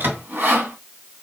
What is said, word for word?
(no speech)